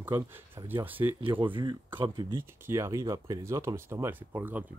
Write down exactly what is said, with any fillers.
com, ça veut dire c'est les revues grand public qui arrivent après les autres, mais c'est normal, c'est pour le grand public.